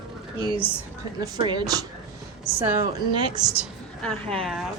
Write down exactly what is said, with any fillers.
use, put in the fridge. So next I have